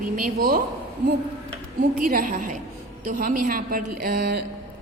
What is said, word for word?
में वो मूकी रहा है। तो हम यहाँ पर